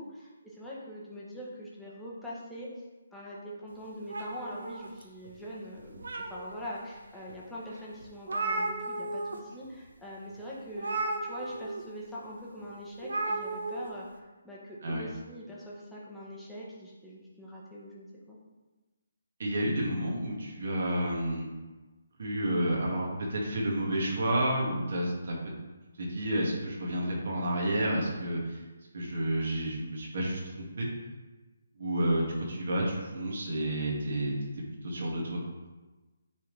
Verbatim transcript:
Et c'est vrai que de me dire que je devais repasser par être dépendante de mes parents, alors oui, je suis jeune, heu, enfin voilà, heu, il y a plein de personnes qui sont encore dans les études, il y a pas de souci. Heu, mais c'est vrai que, tu vois, je percevais ça un peu comme un échec et j'avais peur, heu, bah, qu'eux Ah oui. aussi, ils perçoivent ça comme un échec et j'étais juste une ratée ou je ne sais quoi. Et il y a eu des moments où tu as, mmh, cru, heu, avoir peut-être fait le mauvais choix, ou tu as tu peut tu t'es dit: «Est-ce que je reviendrai pas en arrière? Est-ce que est-ce que je j'ai je me suis pas juste trompé?» Ou, heu, tu quand tu y vas, tu fonces et tu es tu étais plutôt sûr de toi?